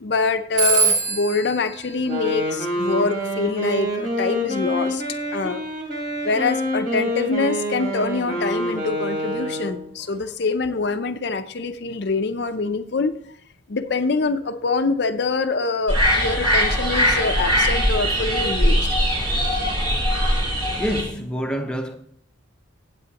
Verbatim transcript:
But uh, boredom actually makes work feel like time is lost. Uh, whereas attentiveness can turn your time into contribution. So the same environment can actually feel draining or meaningful depending on upon whether uh, your attention is uh, absent or fully engaged. Yes, boredom does